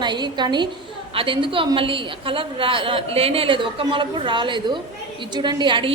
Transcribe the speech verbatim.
ఉన్నాయి, కానీ అది ఎందుకో మళ్ళీ కలర్ రా లేనే లేదు, ఒక్క మొల కూడా రాలేదు. ఇది చూడండి అడి